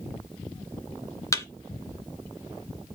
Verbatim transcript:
(no speech)